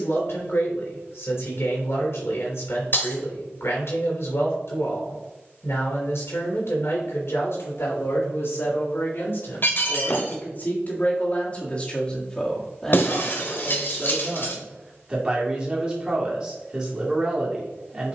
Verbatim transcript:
loved him greatly, since he gained largely and spent freely, granting of his wealth to all. Now in this tournament a knight could joust with that lord who was set over against him, or he could seek to break a lance with his chosen foe, and none, oh, so none, that by reason of his prowess, his liberality, and